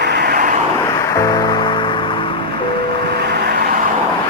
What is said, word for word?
(no speech)